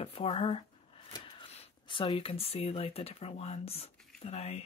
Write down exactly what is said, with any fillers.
it for her. So you can see like the different ones that I